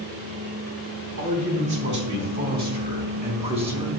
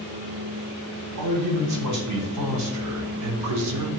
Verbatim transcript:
Arguments must be faster and preserve